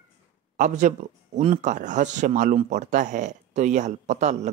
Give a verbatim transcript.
अब जब उनका रहस्य मालूम पड़ता है तो यह पता लग